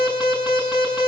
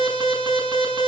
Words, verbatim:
(no speech)